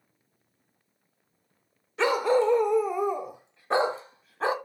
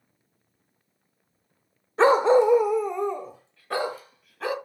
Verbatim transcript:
(no speech)